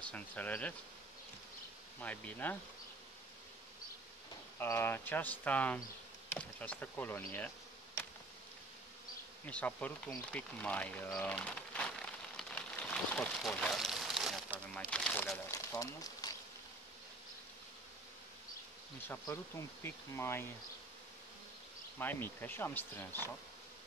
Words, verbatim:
Sunt înțelegeți? Mai bine. Aceasta, această colonie mi s-a părut un pic mai uh, scot folia. Iată, avem aici folia de toamnă. Mi s-a părut un pic mai mai mică și am strâns-o.